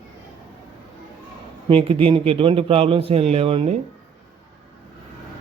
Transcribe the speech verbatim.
మీకు దీనికి ఎటువంటి ప్రాబ్లమ్స్ ఏం లేవండి.